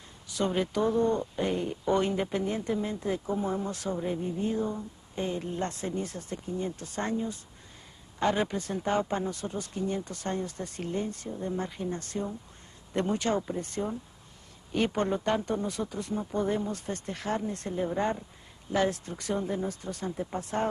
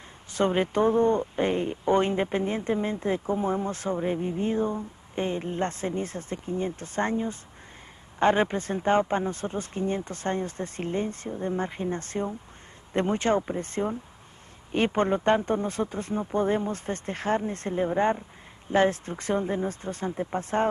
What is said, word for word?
sobre todo eh, o independientemente de cómo hemos sobrevivido eh, las cenizas de quinientos años, ha representado para nosotros quinientos años de silencio, de marginación, de mucha opresión, y por lo tanto nosotros no podemos festejar ni celebrar la destrucción de nuestros antepasados.